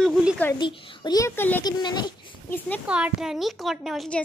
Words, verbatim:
गुली कर दी और ये लेकिन मैंने इसने काटना नहीं, काटने वाली